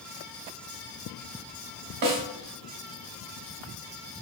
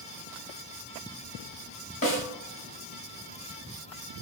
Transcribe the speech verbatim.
(no speech)